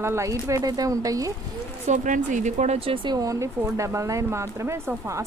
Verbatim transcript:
చాలా light weight అయితే ఉంటాయి. సో ఫ్రెండ్స్ ఇది కూడా వచ్చేసి ఓన్లీ ఫోర్ డబల్ నైన్ మాత్రమే. So fast